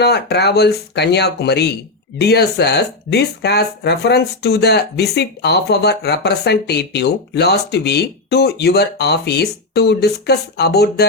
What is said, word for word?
Travels Kanyakumari. Dear sirs, this has reference to the visit of our representative last week to your office to discuss about the